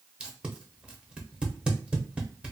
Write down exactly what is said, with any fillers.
(no speech)